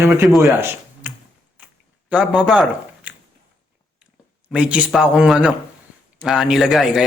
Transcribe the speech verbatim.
May sibuyas. Sarap mga par. May cheese pa akong ano, uh, nilagay. Kaya